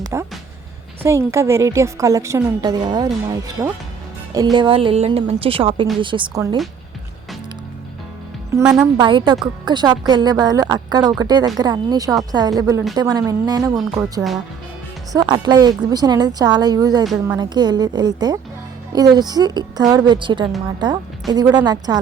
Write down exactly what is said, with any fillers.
So ఇంకా variety of collection ఉంటుంది కదా రిమాయిక్స్లో. వెళ్ళే వాళ్ళు వెళ్ళండి, మంచి షాపింగ్ చేసేసుకోండి. మనం బయట ఒక్కొక్క షాప్కి వెళ్ళే బదులు అక్కడ ఒకటే దగ్గర అన్ని షాప్స్ అవైలబుల్ ఉంటే మనం ఎన్నైనా కొనుక్కోవచ్చు కదా. సో అట్లా ఈ ఎగ్జిబిషన్ అనేది చాలా యూజ్ అవుతుంది మనకి వెళ్ళి వెళ్తే. ఇది వచ్చేసి థర్డ్ బెడ్షీట్ అనమాట. ఇది కూడా నాకు చాలా